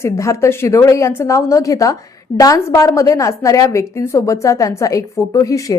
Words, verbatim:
सिद्धार्थ शिरोळे यांचं नाव न घेता डान्स बारमध्ये नाचणाऱ्या व्यक्तींसोबतचा त्यांचा एक फोटोही शेअर